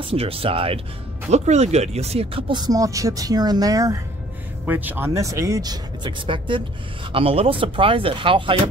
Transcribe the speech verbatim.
passenger side look really good. You'll see a couple small chips here and there, which on this age, it's expected. I'm a little surprised at how high up